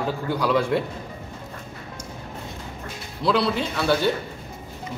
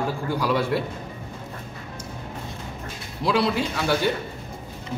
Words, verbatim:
খুবই ভালোবাসবে। মোটামুটি আন্দাজে